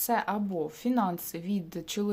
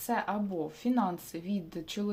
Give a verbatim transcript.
Це або фінанси від чоловіка,